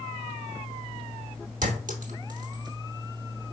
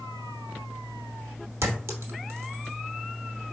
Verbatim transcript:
(no speech)